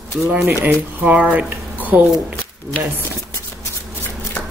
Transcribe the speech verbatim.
learning a hard code lesson.